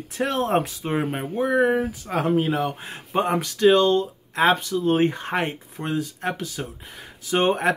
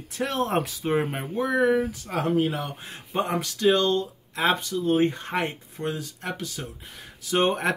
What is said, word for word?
tell I'm slurring my words, um, you know, but I'm still absolutely hyped for this episode. So at